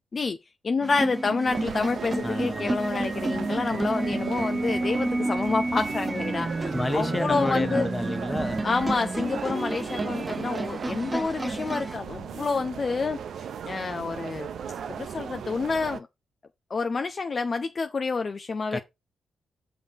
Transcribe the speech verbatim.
டேய்! என்னடா இது தமிழ்நாட்டுல தமிழ் பேசுறதுக்கே ஆ. கேவலமா நெனைக்கிறீங்க. இங்கலாம் நம்மலாம் வந்து என்னமோ வந்து தெய்வத்துக்கு சமமா பார்க்குறாங்களேடா! மலேசியா அவ்ளோ நம்மளுடைய வந்து நாடு தான் இல்லைங்களா? ஆமா. சிங்கப்பூரும், மலேசியாக்கும் வந்து பார்த்தீங்கன்னா, ஒ எந்த ஒரு விஷயமா இருக்காது. அவ்ளோ வந்து அ ஒரு எப்படி சொல்றது? உன்ன ஒரு மனுஷங்கள மதிக்கக்கூடிய ஒரு விஷயமாவே